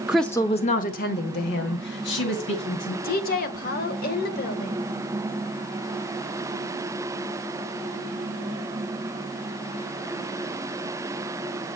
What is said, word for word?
Crystal was not attending to him. She was speaking to D J Apollo in the building.